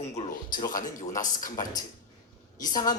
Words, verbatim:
동굴로 들어가는 요나스 캄바르트. 이상한